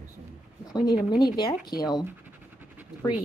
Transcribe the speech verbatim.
We need a mini vacuum. Free.